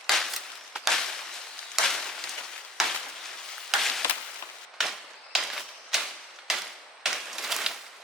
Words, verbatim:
(no speech)